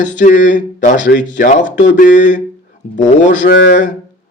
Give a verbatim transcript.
та життя в тобі, Боже.